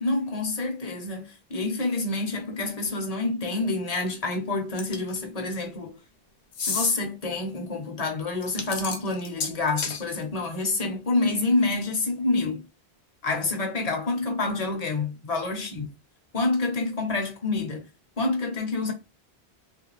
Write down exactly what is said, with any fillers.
Não, com certeza. E infelizmente é porque as pessoas não entendem, né, a a importância de você, por exemplo, se você tem um computador e você faz uma planilha de gastos, por exemplo, não, eu recebo por mês em média cinco mil. Aí você vai pegar o quanto que eu pago de aluguel, valor X. Quanto que eu tenho que comprar de comida? Quanto que eu tenho que usar